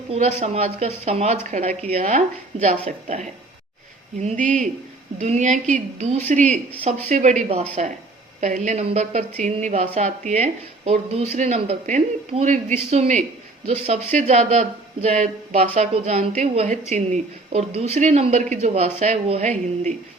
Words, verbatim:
पूरा समाज का समाज खड़ा किया जा सकता है। हिंदी दुनिया की दूसरी सबसे बड़ी भाषा है। पहले नंबर पर चीनी भाषा आती है और दूसरे नंबर पे पूरे विश्व में जो सबसे ज्यादा जो है भाषा को जानते हैं वो है चीनी, और दूसरे नंबर की जो भाषा है वो है हिंदी।